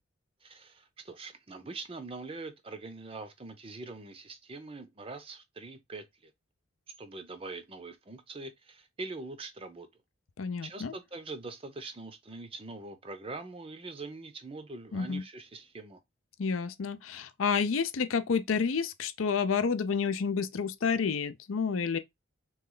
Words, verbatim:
Что ж, обычно обновляют органи- автоматизированные системы раз в три-пять лет, чтобы добавить новые функции или улучшить работу. Понятно. Часто также достаточно установить новую программу или заменить модуль, а не Мгм. всю систему. Ясно. А есть ли какой-то риск, что оборудование очень быстро устареет? Ну, или